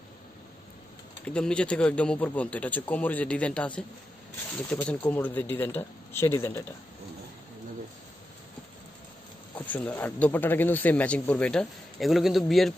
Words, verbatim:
একদম নিচে থেকে একদম উপর পর্যন্ত। এটা হচ্ছে কোমরের যে ডিজাইনটা আছে, দেখতে পাচ্ছেন কোমরের যে ডিজাইনটা, সেই ডিজাইনটা এটা খুব সুন্দর। আর দোপাট্টাটা কিন্তু সেম ম্যাচিং পড়বে এটা। এগুলো কিন্তু বিয়ের